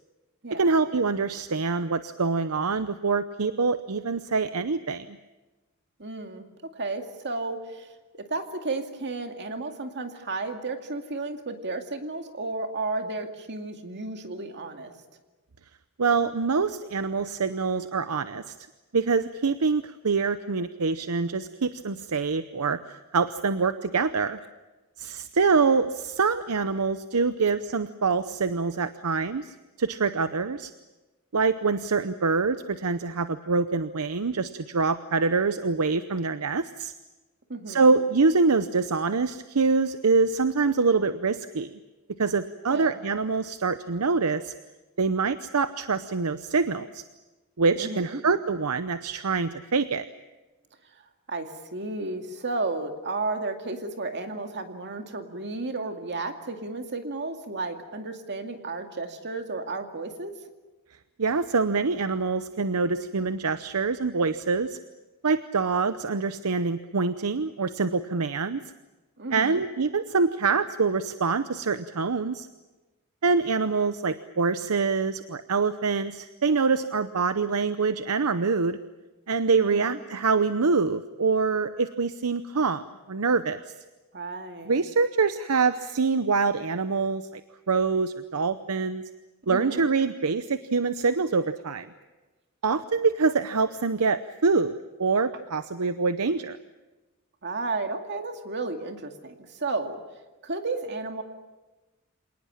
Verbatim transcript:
It can Yeah. help you understand what's going on before people even say anything. Mm, okay. So, if that's the case, can animals sometimes hide their true feelings with their signals, or are their cues usually honest? Well, most animal signals are honest because keeping clear communication just keeps them safe or helps them work together. Still, some animals do give some false signals at times to trick others, like when certain birds pretend to have a broken wing just to draw predators away from their nests. Mm-hmm. So, using those dishonest cues is sometimes a little bit risky because if other Yeah. animals start to notice, they might stop trusting those signals, which can Mm-hmm. hurt the one that's trying to fake it. I see. So, are there cases where animals have learned to read or react to human signals, like understanding our gestures or our voices? Yeah, so many animals can notice human gestures and voices, like dogs understanding pointing or simple commands. And Mm-hmm. even some cats will respond to certain tones. And animals like horses or elephants, they notice our body language and our mood, and they react to how we move or if we seem calm or nervous. Right. Researchers have seen wild animals like crows or dolphins learn to Mm-hmm. read basic human signals over time, often because it helps them get food or possibly avoid danger. Right. Okay, that's really interesting. So, could these animals